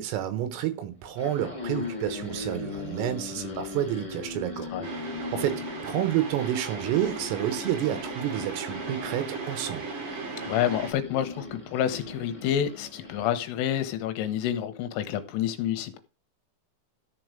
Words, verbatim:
Ça a montré qu'on prend leurs préoccupations au sérieux, hein, même si c'est parfois délicat, je te l'accorde. Ouais. En fait, prendre le temps d'échanger, ça va aussi aider à trouver des actions concrètes ensemble. Ouais, bah, en fait, moi, je trouve que pour la sécurité, ce qui peut rassurer, c'est d'organiser une rencontre avec la police municipale.